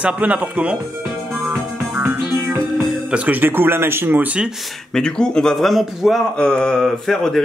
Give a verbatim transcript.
C'est un peu n'importe comment. Parce que je découvre la machine moi aussi. Mais du coup, on va vraiment pouvoir euh, faire des